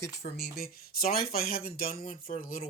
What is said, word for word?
Good for me, babe. Sorry if I haven't done one for a little